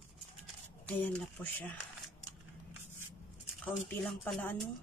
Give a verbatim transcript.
Ayan na po siya. Kaunti lang pala ano.